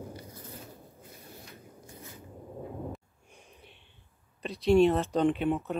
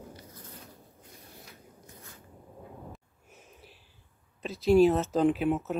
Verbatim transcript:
Причинила тонкий мокрый